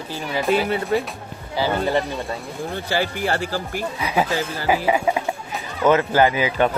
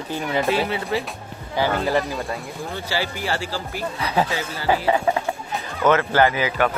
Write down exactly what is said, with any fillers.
तीन मिनट तीन मिनट पे गलत नहीं बताएंगे। दोनों चाय पी, आधी कम पी, चाय पिलानी है और पिलानी है कप।